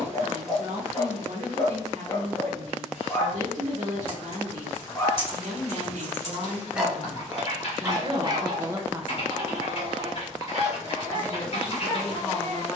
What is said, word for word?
It was also wonderful things happened in Brittany. There lived in the village of Annalise a young man named Juan Pabon, and Bill called Bill a Possum. As we were sitting at the great hall where